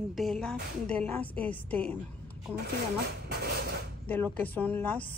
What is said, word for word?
de las, de las, este, ¿cómo se llama? De lo que son las